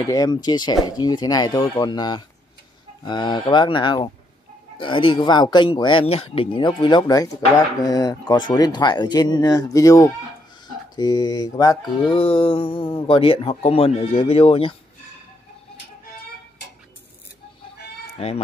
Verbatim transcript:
Thì em chia sẻ như thế này thôi, còn à, à, các bác nào đi cứ vào kênh của em nhé, Đỉnh Inox Vlog đấy, thì các bác à, có số điện thoại ở trên video thì các bác cứ gọi điện hoặc comment ở dưới video nhé. Đấy,